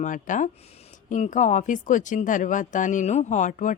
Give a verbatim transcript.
అన్నమాట. ఇంకా ఆఫీస్కి వచ్చిన తర్వాత నేను హాట్ వాటర్